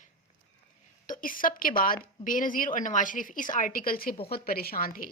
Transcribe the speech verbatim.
तो इस सब के बाद बेनज़ीर और नवाज शरीफ इस आर्टिकल से बहुत परेशान थे।